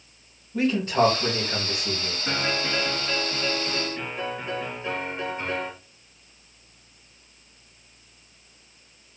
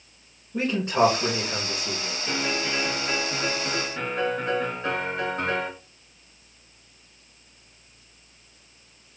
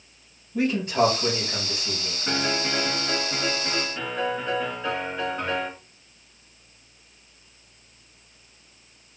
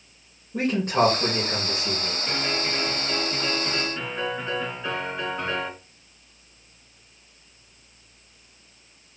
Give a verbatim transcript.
We can talk when you come to see me.